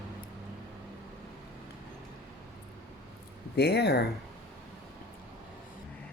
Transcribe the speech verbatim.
There.